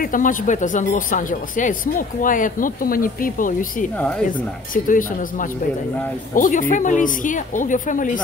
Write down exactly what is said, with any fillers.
It's much better than Los Angeles. Yeah, it's more quiet, not too many people. You see, no, it's, it's nice. Situation it's nice. is much it's better. Nice. All your family is here. All your family is